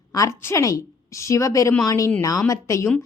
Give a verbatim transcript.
அர்ச்சனை சிவபெருமானின் நாமத்தையும்